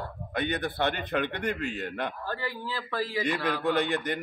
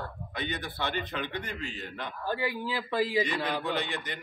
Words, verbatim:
ये तो सारी छड़कदी भी है ना। अरे ये पई है ये बिल्कुल ये दिन